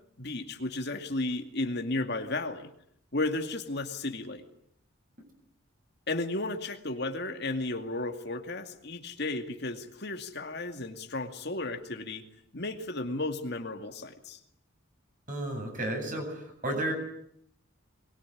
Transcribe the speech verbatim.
beach, which is actually in the nearby valley, where there's just less city light. And then you want to check the weather and the aurora forecast each day because clear skies and strong solar activity make for the most memorable sights. Oh, okay. So, are there